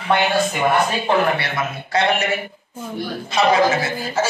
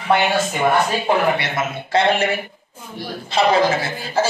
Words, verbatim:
Minus सेवन असं एक polynomial मारले. काय म्हणले मी? हा पॉलिनॉमियल. आता